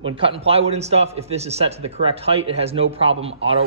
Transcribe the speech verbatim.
When cutting plywood and stuff, if this is set to the correct height, it has no problem auto